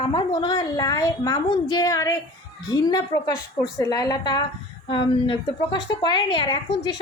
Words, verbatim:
আমার মনে হয় লাই মামুন যে আরে ঘৃণা প্রকাশ করছে লায়লা তা তো প্রকাশ তো করেনি। আর এখন যে